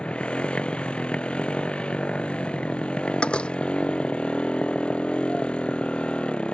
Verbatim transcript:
(no speech)